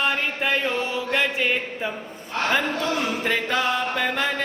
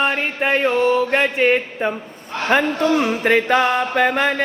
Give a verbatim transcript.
योगचित्तं हन्तुं त्रितापमन